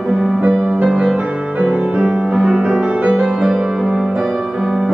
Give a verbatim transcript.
(no speech)